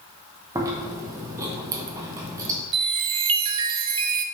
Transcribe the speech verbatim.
(no speech)